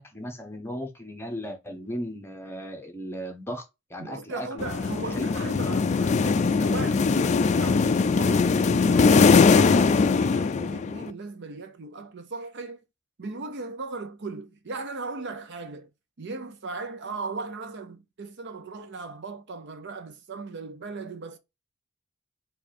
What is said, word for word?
مثلا ان هو ممكن يقلل من الضغط، يعني اكل اكل لازم ياكلوا اكل صحي من وجهه نظر الكل. يعني انا هقول لك حاجه، ينفع اه واحنا مثلا نفسنا بتروح لها بطه مغرقه بالسمنه البلدي بس